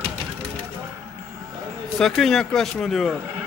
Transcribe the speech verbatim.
Sakın yaklaşma diyor.